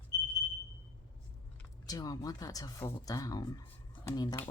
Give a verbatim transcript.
Do I want that to fold down? I mean, that